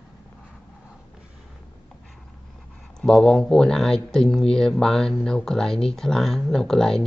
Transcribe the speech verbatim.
bà bóng phôn ai tình vì bà nấu cái này ní khá nấu cái này